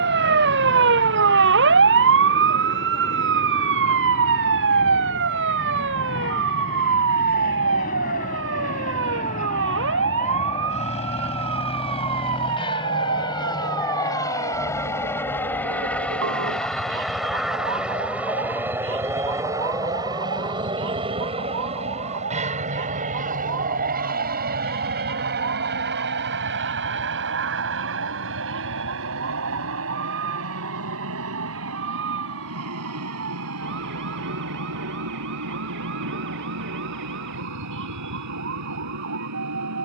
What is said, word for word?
(no speech)